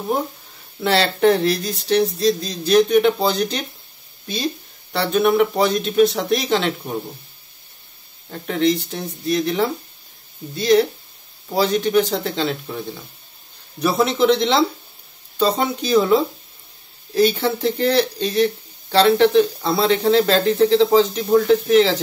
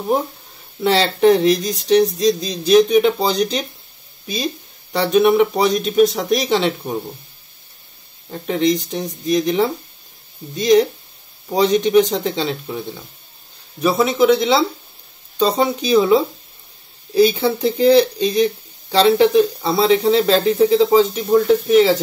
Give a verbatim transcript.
না একটা রেজিস্ট্যান্স দিয়ে, যেহেতু এটা পজিটিভ পি তার জন্য আমরা পজিটিভের সাথেই কানেক্ট করব। একটা রেজিস্ট্যান্স দিয়ে দিলাম, দিয়ে পজিটিভের সাথে কানেক্ট করে দিলাম। যখনই করে দিলাম তখন কি হলো, এইখান থেকে এই যে কারেন্টটা তো আমার এখানে ব্যাটারি থেকে তো পজিটিভ ভোল্টেজ পেয়ে গেছে,